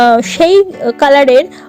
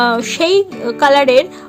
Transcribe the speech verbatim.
সেই কালারের